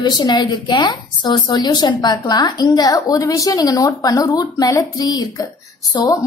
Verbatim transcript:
Division எழுதிருக்கேன். So solution பார்க்கலாம். இங்க ஒரு விஷயம் நீங்க நோட் பண்ணும், ரூட் மேல த்ரீ இருக்கு. சோ